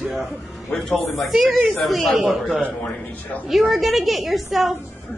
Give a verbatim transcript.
Yeah, we've told him like seriously. Six, seven times this morning. You are gonna get yourself